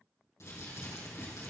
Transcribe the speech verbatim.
(no speech)